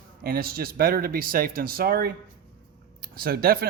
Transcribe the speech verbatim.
and it's just better to be safe than sorry. So definitely